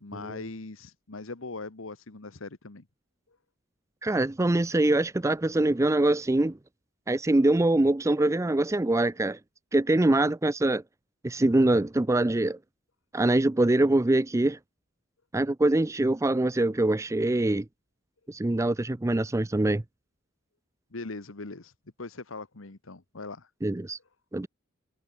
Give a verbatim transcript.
Mas, mas é boa, é boa a segunda série também. Cara, falando nisso aí, eu acho que eu tava pensando em ver um negocinho. Aí você me deu uma, uma opção pra ver um negocinho agora, cara. Fiquei até animado com essa, essa segunda temporada de Anéis do Poder, eu vou ver aqui. Aí qualquer coisa a gente, eu falo com você o que eu achei. Você me dá outras recomendações também. Beleza, beleza. Depois você fala comigo então. Vai lá. Beleza.